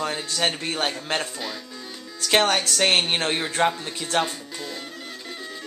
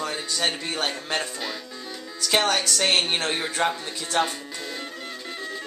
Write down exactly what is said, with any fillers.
And it just had to be like a metaphor. It's kind of like saying, you know, you were dropping the kids off at the pool.